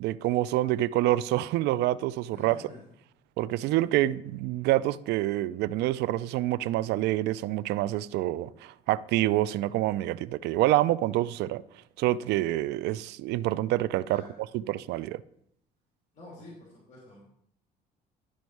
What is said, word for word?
de cómo son, de qué color son los gatos o su raza. Porque estoy seguro que hay gatos que, dependiendo de su raza, son mucho más alegres, son mucho más esto, activos, y no como mi gatita, que igual la amo con todo su ser, ¿ah? Solo que es importante recalcar como su personalidad. No, sí, por supuesto.